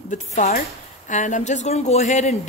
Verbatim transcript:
with F A R, and I'm just going to go ahead and